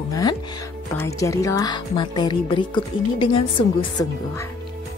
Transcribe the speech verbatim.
pelajarilah materi berikut ini dengan sungguh-sungguh.